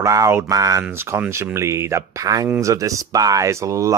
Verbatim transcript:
Proud man's contumely, the pangs of despise,